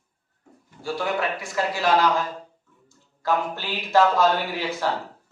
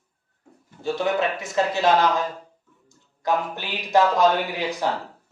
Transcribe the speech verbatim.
जो तुम्हें प्रैक्टिस करके लाना है। Complete the following reaction.